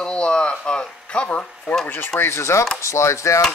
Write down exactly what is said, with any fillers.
little uh, uh, cover for it, which just raises up, slides down,